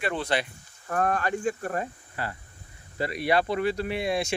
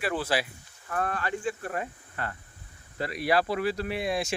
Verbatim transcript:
Acre ऊस आहे? हा अडीच एकर आहे. हा, तर यापूर्वी तुम्ही